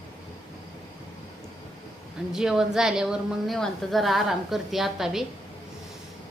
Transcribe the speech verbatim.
आणि जेवण झाल्यावर मग निवांत जरा आराम करते आता बी.